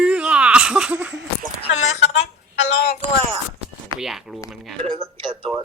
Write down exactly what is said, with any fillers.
ทำไมเขาต้องกระลอกด้วยอ่ะผมก็อยากรู้เหมือนกัน